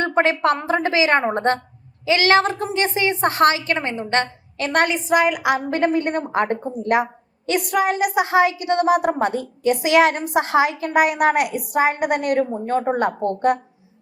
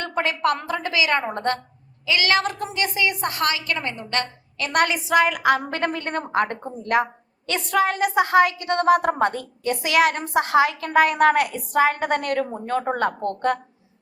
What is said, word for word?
ഉൾപ്പെടെ പന്ത്രണ്ട് പേരാണുള്ളത്. എല്ലാവർക്കും ഗസയെ സഹായിക്കണമെന്നുണ്ട്. എന്നാൽ ഇസ്രായേൽ അൻപിനും മില്ലിനും അടുക്കുന്നില്ല. ഇസ്രായേലിനെ സഹായിക്കുന്നത് മാത്രം മതി, ഗസയെ ആരും സഹായിക്കണ്ട എന്നാണ് ഇസ്രായേലിന്റെ തന്നെ ഒരു മുന്നോട്ടുള്ള പോക്ക്.